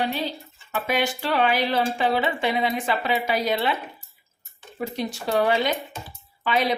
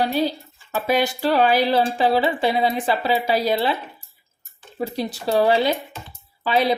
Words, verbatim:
అని ఆ paste oil అంతా కూడా తినేదాన్ని సపరేట్ అయ్యేలా ఉడికించుకోవాలి. ఆయిల్